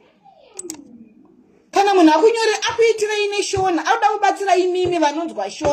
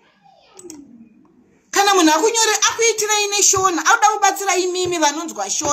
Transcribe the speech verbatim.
Kana munhu akunyore akuitira ine shona auda kubatsira imimi vanonzwa shona.